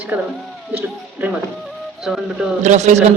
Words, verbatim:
ಚಿಕ್ಕದು ಇಷ್ಟು ಡ್ರೈ ಮಾಡಿ. ಸೊ ಅಂದ್ಬಿಟ್ಟು